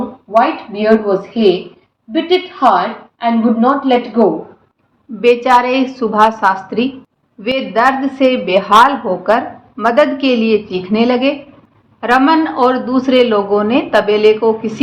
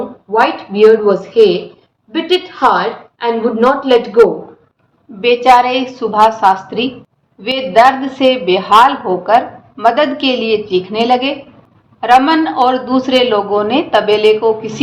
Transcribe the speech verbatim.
white beard was he, bit it hard and would not let go. बेचारे सुभाष शास्त्री वे दर्द से बेहाल होकर मदद के लिए चीखने लगे। रमन और दूसरे लोगों ने तबेले को किसी